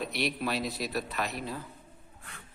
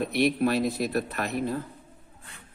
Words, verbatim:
तो एक माइनस ये तो था ही ना,